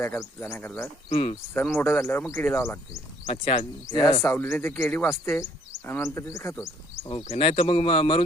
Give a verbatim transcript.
जाण्याकरता सण मोठं झाल्यावर मग केळी लावावं लागते. अच्छा, सावलीने ते केळी वाचते आणि नंतर तिथे खात होतो. ओके, नाही तर मग मरून